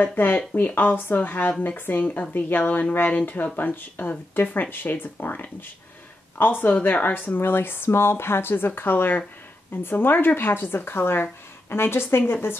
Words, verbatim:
but that we also have mixing of the yellow and red into a bunch of different shades of orange. Also, there are some really small patches of color and some larger patches of color, and I just think that this